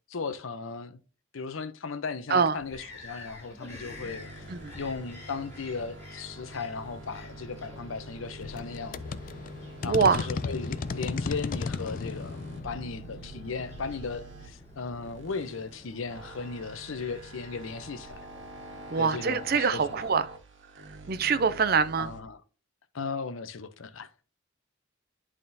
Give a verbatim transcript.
做成比如说他们带你现在看嗯。那个雪山，然后他们就会嗯。用当地的食材，然后把这个摆盘摆成一个雪山的样子。然后就是哇。会连接你和这个把你的体验把你的，呃，味觉的体验和你的视觉体验给联系起来，的哇，这这个这个种手法。好酷啊。你去过芬兰吗？啊，呃，我没有去过芬兰。